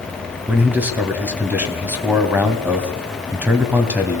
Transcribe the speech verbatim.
When he discovered his condition, he swore a round oath and turned upon Teddy